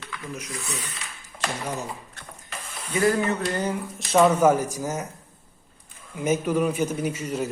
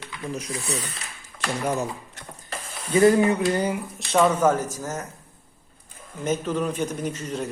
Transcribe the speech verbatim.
Bunu da şöyle koyalım. Kenara alalım. Gelelim Ugree'nin şarj aletine. McDonald's'un fiyatı bin iki yüz lira.